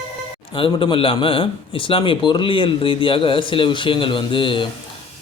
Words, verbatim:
அது மட்டும் இல்லாமல் இஸ்லாமிய பொருளியல் ரீதியாக சில விஷயங்கள் வந்து